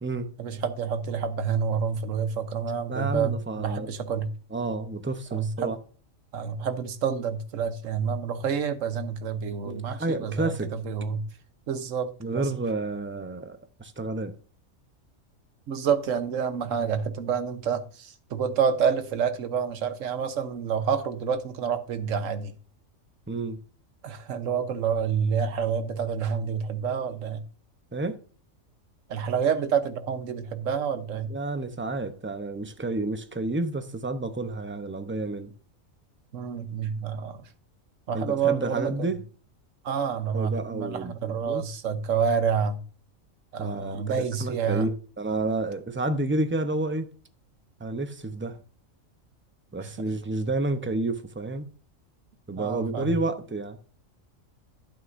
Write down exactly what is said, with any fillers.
امم. مفيش حد يحط لي حبهان وقرنفل وقرفة وكلام من ده، لا يا عم ده ب- فا بحبش اكلها. اه وتفصل بحب الصراحة. آه، بحب الستاندرد في الأكل، يعني ما ملوخية يبقى زي ما كده بيقول، محشي حاجة يبقى زي ما كده كلاسيك، بيقول. بالظبط من غير كلاسيك. آه، اشتغالات. بالظبط، يعني دي أهم حاجة، حتى بقى إن أنت تقعد تقعد تألف في الأكل بقى ومش عارف إيه. يعني مثلا لو هخرج دلوقتي ممكن أروح بيتزا عادي. امم. اللي هو كل اللي هي الحلويات بتاعت اللحوم دي بتحبها ولا إيه؟ ايه. الحلويات بتاعت اللحوم دي بتحبها ولا إيه؟ يعني ساعات، يعني مش كي مش كيف، بس ساعات باكلها يعني لو جاية مني. مم. آه. بحب انت بتحب برضه بقول الحاجات لك. دي؟ آه أنا وبقى بحب لحمة و... الراس، الكوارع. اه آه انت كده دايس شكلك كيف. فيها. انا ساعات بيجي لي كده اللي هو ايه، انا نفسي في ده، بس مش مش دايما كيفه، فاهم؟ بيبقى هو اه بيبقى ليه فاهم. وقت يعني.